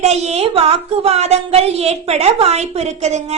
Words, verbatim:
இடையே வாக்குவாதங்கள் ஏற்பட வாய்ப்பு இருக்குதுங்க.